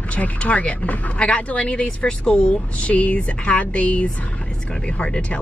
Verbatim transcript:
check your Target. I got Delaney these for school. She's had these, it's gonna be hard to tell